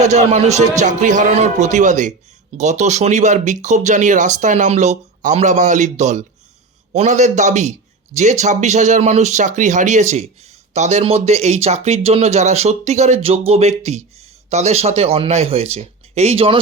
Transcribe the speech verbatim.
হাজার মানুষের চাকরি হারানোর প্রতিবাদে গত শনিবার বিক্ষোভ জানিয়ে রাস্তায় নামল আমরা বাঙালির দল। ওনাদের দাবি, যে ছাব্বিশ হাজার মানুষ চাকরি হারিয়েছে তাদের মধ্যে এই চাকরির জন্য যারা সত্যিকারের যোগ্য ব্যক্তি তাদের সাথে অন্যায় হয়েছে। এই জন